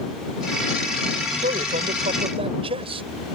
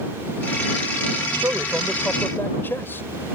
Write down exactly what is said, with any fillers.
So it's on the top of that chest.